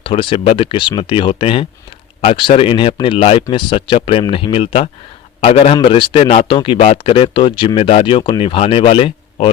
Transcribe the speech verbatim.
थोड़े से बदकिस्मती होते हैं। अक्सर इन्हें अपनी लाइफ में सच्चा प्रेम नहीं मिलता। अगर हम रिश्ते नातों की बात करें तो जिम्मेदारियों को निभाने वाले और